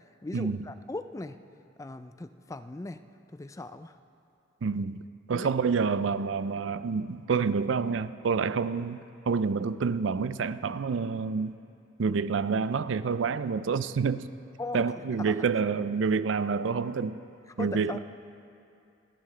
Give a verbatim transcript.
Ví dụ như là Ừm. thuốc này, ờm, thực phẩm này, tôi thấy sợ quá. Ừm, tôi không bao giờ mà mà mà ừm, tôi thì ngược với ông nha, tôi lại không không bao giờ mà tôi tin vào mấy cái sản phẩm, ờ, người Việt làm ra. Nó thì hơi quá nhưng mà tôi Ồ, theo thế người Việt hả? tin là người Việt làm là tôi không tin. Ôi, Người tại Việt sao?